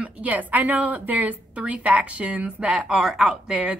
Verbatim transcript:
Yes, I know there's three factions that are out there.